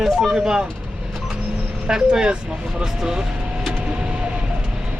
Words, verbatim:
Jest to chyba... Tak to jest, no po prostu.